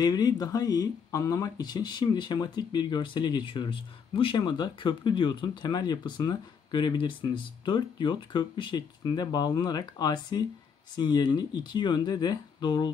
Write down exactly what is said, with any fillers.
Devreyi daha iyi anlamak için şimdi şematik bir görsele geçiyoruz. Bu şemada köprü diyotun temel yapısını görebilirsiniz. dört diyot köprü şeklinde bağlanarak A C sinyalini iki yönde de doğrultuyor.